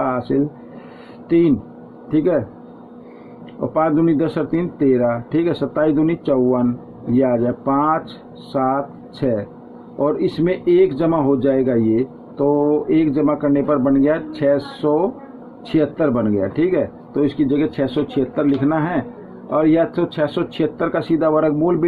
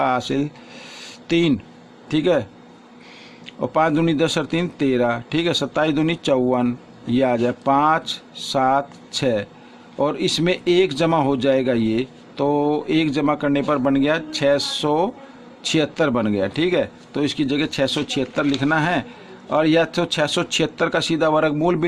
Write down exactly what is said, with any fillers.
हासिल तीन, ठीक है, और पाँच दूनी दस और तीन तेरह, ठीक है, सत्ताईस दूनी चौवन, ये आ जाए पाँच सात छः, और इसमें एक जमा हो जाएगा ये, तो एक जमा करने पर बन गया छः सौ छिहत्तर बन गया, ठीक है। तो इसकी जगह छः सौ छिहत्तर लिखना है, और या तो छः सौ छिहत्तर का सीधा वर्गमूल